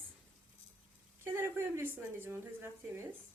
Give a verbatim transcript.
Kenara koyabilirsin anneciğim onu, tezgah temiz.